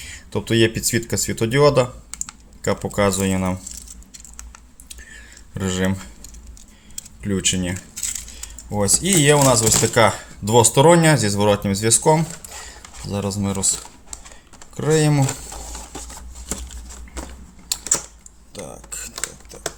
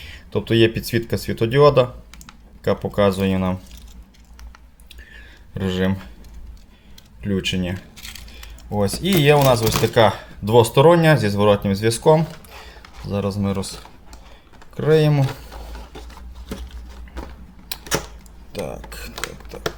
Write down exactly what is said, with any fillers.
Тобто є підсвітка світодіода, яка показує нам режим включення. Ось. І є у нас ось така двостороння зі зворотнім зв'язком. Зараз ми розкриємо. Так, так, так.